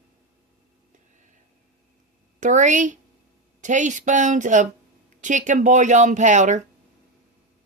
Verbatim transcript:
Three teaspoons of chicken bouillon powder.